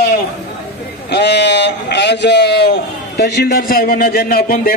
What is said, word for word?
आज तहसीलदार साहेबांना ज्यांना आपण